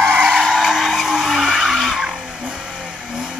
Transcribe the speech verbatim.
(no speech)